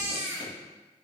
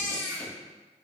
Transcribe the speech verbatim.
(no speech)